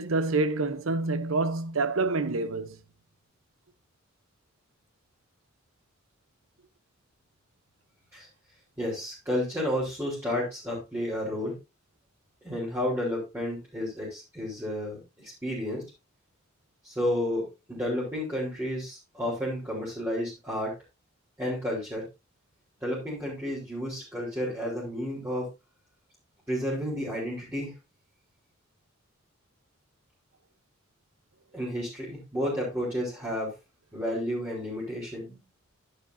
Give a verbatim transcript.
the shared concerns across development levels. Yes, culture also starts to play a role in how development is ex- is uh, experienced. So, developing countries often commercialized art and culture. Developing countries used culture as a means of preserving the identity and history. Both approaches have value and limitation.